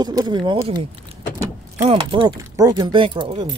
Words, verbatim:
Look, look at me, man. Look at me. I'm broke, broken bankrupt. Look at me.